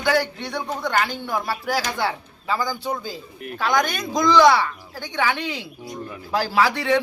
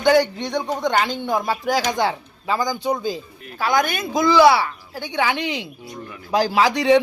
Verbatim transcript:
Grizzle কবুতর running নর মাত্র এক হাজার, দামাদাম চলবে। কালারিং গুল্লা, এটা কি রানিং ভাই? মাদিরের